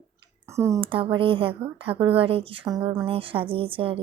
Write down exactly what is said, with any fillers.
হুম তারপরে দেখো ঠাকুর ঘরে কি সুন্দর মানে সাজিয়েছে আর